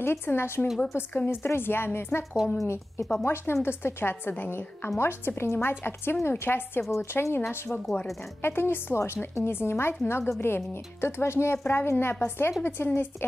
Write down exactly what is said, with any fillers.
делиться нашими выпусками с друзьями, знакомыми и помочь нам достучаться до них. А можете принимать активное участие в улучшении нашего города. Это несложно и не занимает много времени. Тут важнее правильная последовательность и